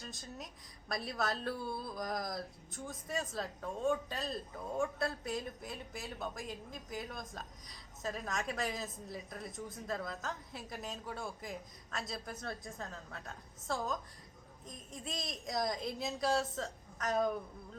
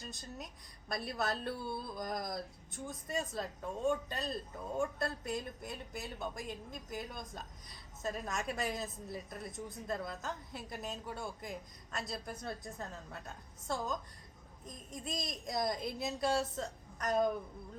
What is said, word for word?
ఎక్స్టెన్షన్ని మళ్ళీ వాళ్ళు చూస్తే అసలు టోటల్ టోటల్ పేలు పేలు పేలు బాబాయ్ ఎన్ని పేలు అసలు. సరే నాకే భయం వేసింది లిటరల్లీ చూసిన తర్వాత. ఇంకా నేను కూడా ఓకే అని చెప్పేసి వచ్చేసాను అనమాట. సో ఇది ఇండియన్ గర్ల్స్